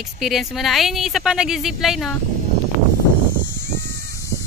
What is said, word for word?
Experience mo na. Ayun yung isa pa nag-zipline, no?